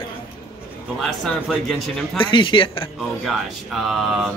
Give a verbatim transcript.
The last time I played Genshin Impact? Yeah. Oh gosh. Um,